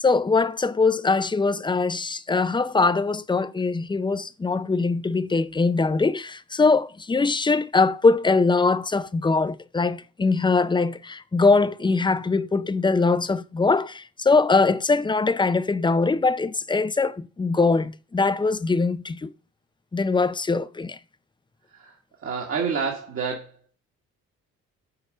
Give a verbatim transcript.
So what suppose uh, she was uh, sh- uh, her father was told uh, he was not willing to be taken dowry. So you should uh, put a lots of gold like in her like gold you have to be put in the lots of gold. So uh, it's like not a kind of a dowry but it's it's a gold that was given to you. Then what's your opinion? Uh, I will ask that